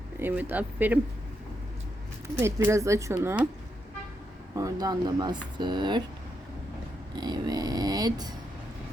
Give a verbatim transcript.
Evet, aferin. Evet, biraz aç onu. Oradan da bastır. Evet.